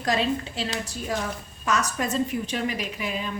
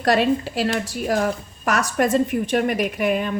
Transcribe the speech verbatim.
current energy past present future में देख रहे हैं हम